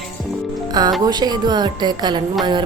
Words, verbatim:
ആഘോഷം ഏതും ആകട്ടെ കലണ്ടർ